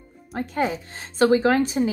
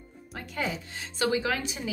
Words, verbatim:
Okay, so we're going to